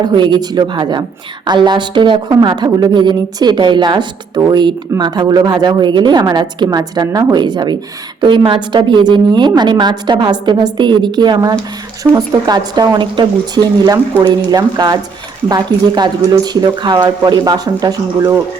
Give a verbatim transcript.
হয়ে গেছিল ভাজা। আর লাস্টে দেখো মাথাগুলো ভেজে নিচ্ছে, এটাই লাস্ট। তো এই মাথাগুলো ভাজা হয়ে গেলে আমার আজকে মাছ রান্না হয়ে যাবে। তো এই মাছটা ভেজে নিয়ে মানে মাছটা ভাজতে ভাজতে এদিকে আমার সমস্ত কাজটা অনেকটা গুছিয়ে নিলাম, করে নিলাম কাজ। বাকি যে কাজগুলো ছিল খাওয়ার পরে বাসন টাসনগুলো